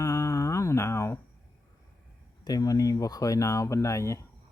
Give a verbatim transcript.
หนาวแต่มื้อนี้บ่ค่อยหนาวปานใด